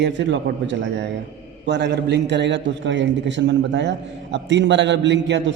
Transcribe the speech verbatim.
ये फिर लॉकआउट पे चला जाएगा। एक बार अगर ब्लिंक करेगा तो उसका इंडिकेशन मैंने बताया। अब तीन बार अगर ब्लिंक किया तो